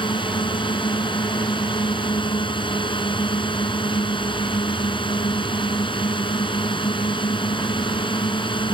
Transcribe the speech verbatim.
(no speech)